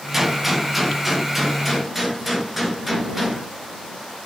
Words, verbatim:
(no speech)